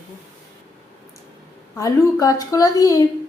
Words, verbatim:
আলু কাঁচকলা দিয়ে